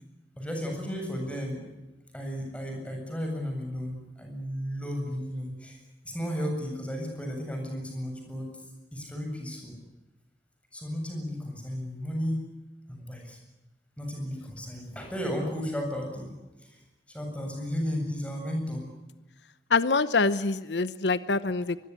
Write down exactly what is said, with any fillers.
Objection, unfortunately for them, I, I, I thrive when I'm alone. I love being alone. It's not healthy because at this point I think I'm doing too much, but it's very peaceful. So nothing really concerns me. Money and wife, nothing really concerns me. Tell your uncle shout out to shout out. We him. He's our mentor. As much as he's it's like that and he's a